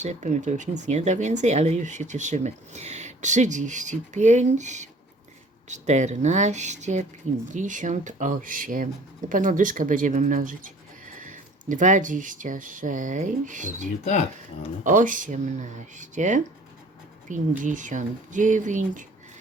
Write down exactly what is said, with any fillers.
Powiem, to już nic nie da więcej, ale już się cieszymy. trzydzieści pięć, czternaście, pięćdziesiąt osiem. Na pewno dyszkę będziemy mnożyć. dwadzieścia sześć, pewnie tak, ale... osiemnaście, pięćdziesiąt dziewięć,